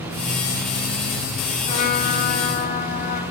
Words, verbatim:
(no speech)